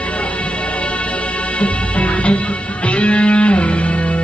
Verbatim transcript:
(no speech)